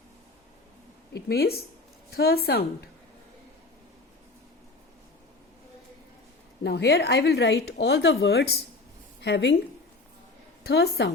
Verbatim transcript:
It means th sound. Now here I will write all the words having th sound.